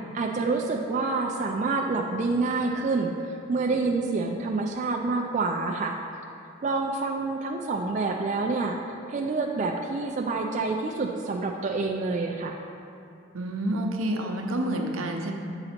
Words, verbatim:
อาจจะรู้สึกว่าสามารถหลับได้ง่ายขึ้นเมื่อได้ยินเสียงธรรมชาติมากกว่าค่ะลองฟังทั้งสองแบบแล้วเนี่ยให้เลือกแบบที่สบายใจที่สุดสำหรับตัวเองเลยค่ะอืมโอเคอ๋อมันก็เหมือนกันใช่